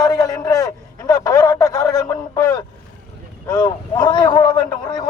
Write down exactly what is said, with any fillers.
என்று இந்த போராட்டக்காரர்கள் முன்பு உறுதி கூற வேண்டும். உறுதி